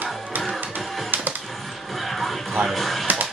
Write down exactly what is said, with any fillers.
はい